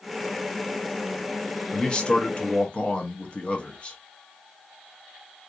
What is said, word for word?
Then he started to walk on with the others.